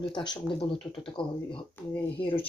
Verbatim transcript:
Так, щоб не було тут такого гірочки.